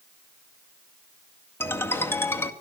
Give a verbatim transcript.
(no speech)